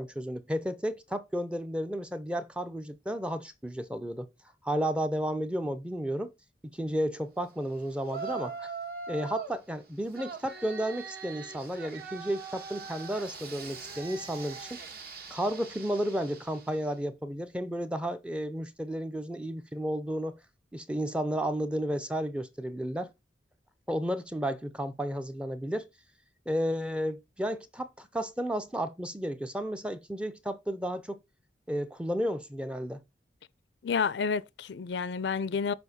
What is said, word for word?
çözümünde. P T T kitap gönderimlerinde mesela diğer kargo ücretlerine daha düşük bir ücret alıyordu. Hala daha devam ediyor mu bilmiyorum. İkinciye çok bakmadım uzun zamandır ama e, hatta yani birbirine kitap göndermek isteyen insanlar, yani ikinciye kitaplarını kendi arasında dönmek isteyen insanlar için kargo firmaları bence kampanyalar yapabilir. Hem böyle daha e, müşterilerin gözünde iyi bir firma olduğunu, işte insanlara anladığını vesaire gösterebilirler. Onlar için belki bir kampanya hazırlanabilir. Ee, yani kitap takaslarının aslında artması gerekiyor. Sen mesela ikinci el kitapları daha çok e, kullanıyor musun genelde? Ya evet ki- yani ben genel